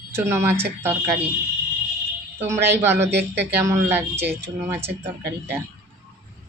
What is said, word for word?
চুনো মাছের তরকারি। তোমরাই বলো দেখতে কেমন লাগছে চুনো মাছের তরকারিটা।